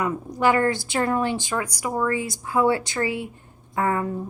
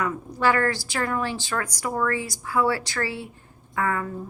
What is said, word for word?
um, letters, journaling, short stories, poetry, um,